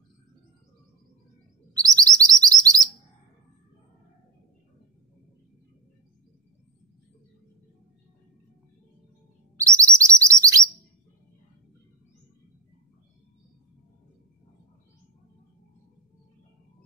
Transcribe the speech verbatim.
(no speech)